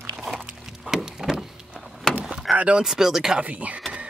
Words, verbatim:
Ah, don't spill the coffee.